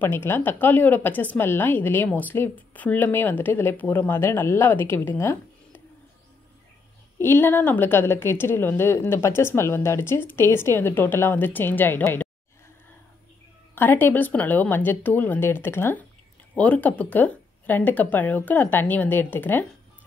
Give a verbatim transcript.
பண்ணிக்கலாம். தக்காளியோட பச்சை ஸ்மெல்லாம் இதிலே மோஸ்ட்லி ஃபுல்லுமே வந்துட்டு இதில் போகிற மாதிரி நல்லா வதக்கி விடுங்க. இல்லைனா நம்மளுக்கு அதில் கிச்சடியில் வந்து இந்த பச்சை ஸ்மெல் வந்து அடித்து டேஸ்ட்டே வந்து டோட்டலாக வந்து சேஞ்ச் ஆகிடும். அரை டேபிள் ஸ்பூன் அளவு மஞ்சள் தூள் வந்து எடுத்துக்கலாம். ஒரு கப்புக்கு ரெண்டு கப் அளவுக்கு நான் தண்ணி வந்து எடுத்துக்கிறேன்.